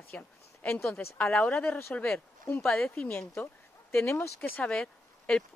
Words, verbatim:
Entonces, a la hora de resolver un padecimiento, tenemos que saber el